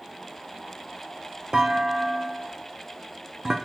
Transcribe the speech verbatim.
(no speech)